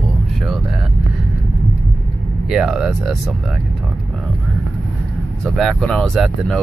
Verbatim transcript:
we'll show that. Yeah, that's, that's something I can talk about. So back when I was at the no